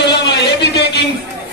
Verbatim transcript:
AP breaking